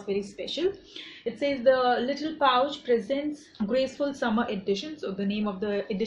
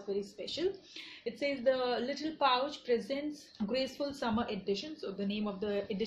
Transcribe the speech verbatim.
very special. It says the little pouch presents graceful summer edition. So the name of the edition